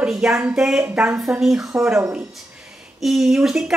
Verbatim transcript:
brillante d'Anthony Horowitz. I us dic que